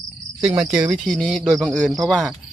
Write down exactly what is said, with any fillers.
ซึ่งมาเจอวิธีนี้โดยบังเอิญเพราะว่า